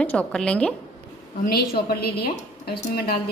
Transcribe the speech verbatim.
Chop कर लेंगे। हमने ये चॉपर ले लिया है, अब इसमें मैं डाल